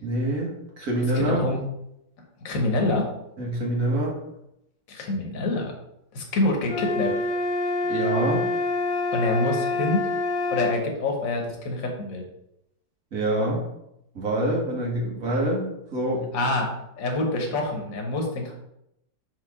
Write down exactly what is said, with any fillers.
Nee, Es geht Krimineller. darum, Krimineller. Ja, Krimineller. Krimineller? Das Kind wurde gekidnappt. Ja. Und er muss hin, oder er gibt auf, weil er das Kind retten will. Ja. Weil, wenn er, ge- weil, so, Ah, er wurde bestochen. Er muss den